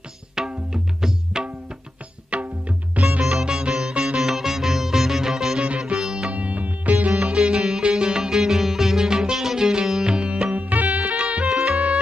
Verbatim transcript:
(no speech)